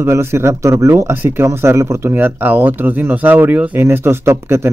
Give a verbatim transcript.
Velociraptor Blue, así que vamos a darle oportunidad a otros dinosaurios en estos top que tenemos.